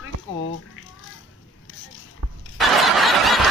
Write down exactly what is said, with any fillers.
ko.